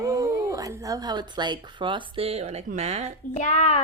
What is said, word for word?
Oh, I love how it's like frosted or like matte. Yeah.